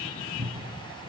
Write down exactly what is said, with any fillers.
(no speech)